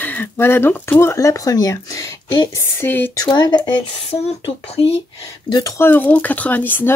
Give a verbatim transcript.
Voilà donc pour la première. Et ces toiles, elles sont au prix de trois euros quatre-vingt-dix-neuf.